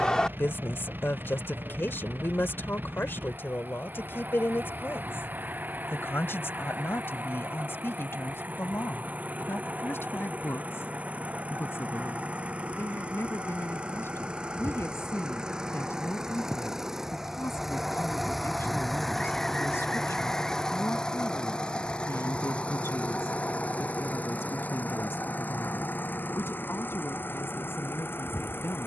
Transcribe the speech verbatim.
business of justification, we must talk harshly to the law to keep it in its place. The conscience ought not to be on speaking terms with the law. About the first five books, books of the law, there have never been any question. We have seen that no people have possibly found the actual knowledge of Scripture more clearly than did the Jews, with evidence between those of the Bible, which altered as the Samaritans had done.